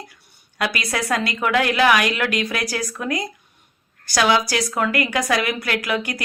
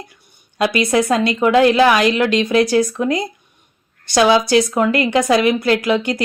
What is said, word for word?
ఆ పీసెస్ అన్నీ కూడా ఇలా ఆయిల్లో డీప్ ఫ్రై చేసుకుని స్టవ్ ఆఫ్ చేసుకోండి. ఇంకా సర్వింగ్ ప్లేట్లోకి